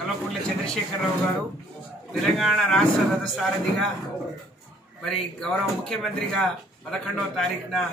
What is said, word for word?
కల్వకుంట్ల చంద్రశేఖరరావు గారు తెలంగాణ రాష్ట్ర రథసారథిగా మరి గౌరవ ముఖ్యమంత్రిగా పదకొండవ తారీఖున